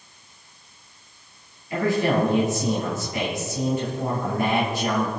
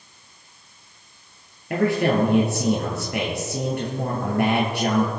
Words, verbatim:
Every film he had seen on space seemed to form a mad jumble